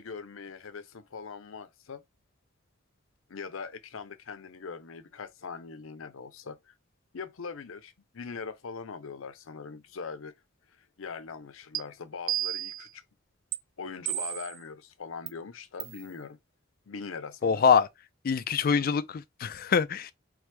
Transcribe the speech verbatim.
görmeye hevesin falan varsa ya da ekranda kendini görmeye birkaç saniyeliğine de olsa yapılabilir. Bin lira falan alıyorlar sanırım, güzel bir yerle anlaşırlarsa. Bazıları ilk üç oyunculuğa vermiyoruz falan diyormuş da bilmiyorum. Bin lira sanırım. Oha, ilk üç oyunculuk